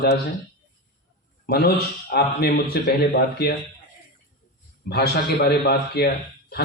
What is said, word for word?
है। मनोज, आपने मुझसे पहले बात किया, भाषा के बारे में बात किया,